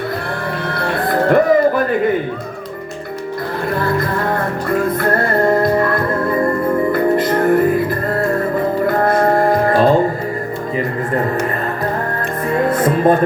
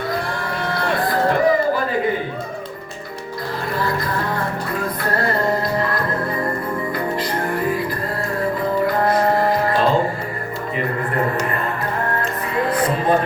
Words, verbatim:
Oh, Valeri. Al, yerimizde. Sımbat